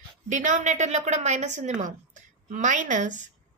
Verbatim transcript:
డినామినేటర్లో కూడా మైనస్ ఉంది మా మైనస్